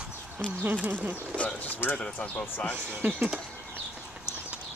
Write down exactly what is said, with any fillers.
But it's just weird that it's on both sides. So.